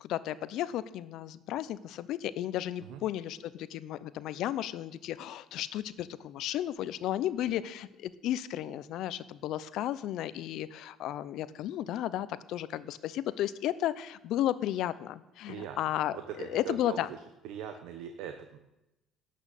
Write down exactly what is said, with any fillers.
Куда-то я подъехала к ним на з праздник, на событие, и они даже не Мгм. поняли, что это такие мо это моя машина. Они такие: "Ты что, теперь такую машину водишь?" Но они были эт искренне, знаешь, это было сказано. И, ам, я такая: "Ну да, да, так тоже как бы спасибо". То есть это было приятно. Приятно. А, Вот э, это я это хотел было, тебя да. услышать. Приятно ли это?